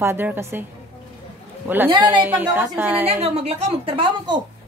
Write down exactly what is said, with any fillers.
father kasi. Wala siya tatay. Kung yan na ipanggawas yung sinanyaga, maglakaw, magtrabaho ko.